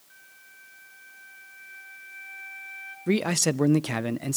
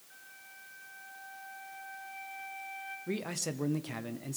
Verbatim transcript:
Three, I said, were in the cabin, and